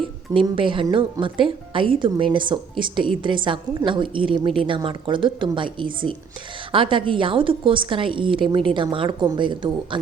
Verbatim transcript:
ನಿಂಬೆಹಣ್ಣು ಮತ್ತು ಐದು ಮೆಣಸು ಇಷ್ಟು ಇದ್ದರೆ ಸಾಕು ನಾವು ಈ ರೆಮಿಡಿನ ಮಾಡ್ಕೊಳ್ಳೋದು ತುಂಬ ಈಸಿ. ಹಾಗಾಗಿ ಯಾವುದಕ್ಕೋಸ್ಕರ ಈ ರೆಮಿಡಿನ ಮಾಡ್ಕೊಬೇಕು